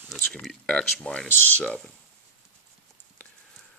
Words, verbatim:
That's going to be x minus seven.